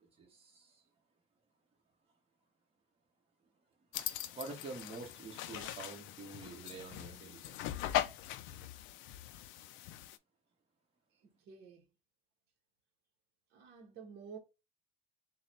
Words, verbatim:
which is what is the most useful sound to rely on your daily life? Okay. Uh, the more